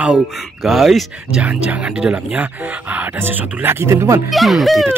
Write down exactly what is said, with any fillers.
Guys, jangan-jangan di dalamnya ada sesuatu lagi, teman-teman. Hmm, kita